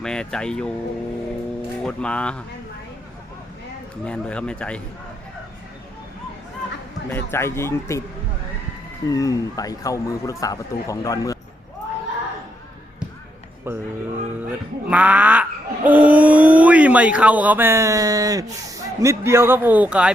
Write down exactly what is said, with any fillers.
แม่ใจโยดมาแม่นเลยครับแม่ใจแม่ใจยิงติดอืมไต่เข้ามือผู้รักษาประตูของดอนเมืองเปิดมาโอ้ยไม่เข้าครับแม่นิดเดียวครับโอ้กาย